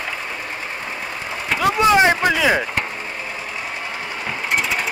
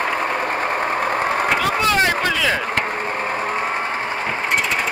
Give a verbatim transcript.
Давай, блядь!